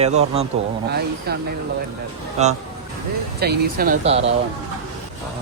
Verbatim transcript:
ഏതോ പറഞ്ഞാന്ന് തോന്നുന്നു. ആ ഈ കണ്ണയിലുള്ളത് ചൈനീസ് ആണ്, അത് താറാവാണ്.